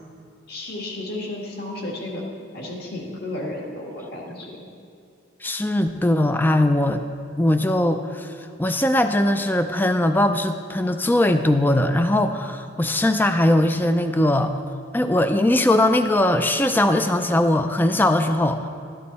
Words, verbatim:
是是，就是香水这个还是挺个人的，我感觉。是的，哎，我我就我现在真的是喷了，不知道不是喷的最多的，然后我剩下还有一些那个，哎，我一说到那个麝香，我就想起来我很小的时候。